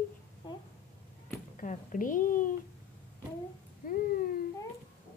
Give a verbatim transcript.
काकडी.